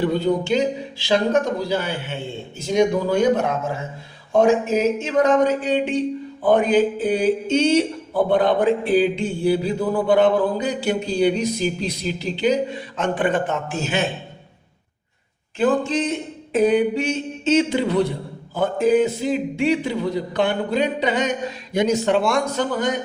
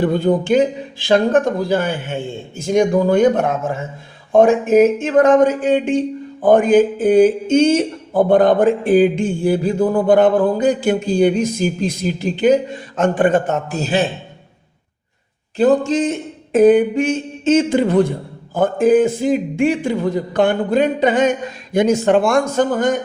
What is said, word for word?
त्रिभुजों के संगत भुजाएं हैं ये, इसलिए दोनों ये बराबर हैं। और ए ई बराबर ए डी और ये ए ई और बराबर ए डी, ये भी दोनों बराबर होंगे क्योंकि ये भी सी पी सी टी के अंतर्गत आती हैं। क्योंकि ए बी ई त्रिभुज और ए सी डी त्रिभुज कॉन्ग्रुएंट हैं, यानी सर्वांग सम हैं।